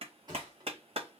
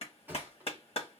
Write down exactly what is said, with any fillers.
(no speech)